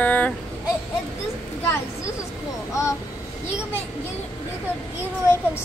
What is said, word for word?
It, it, this, guys, this is cool. Uh, you can make, you, you could either make them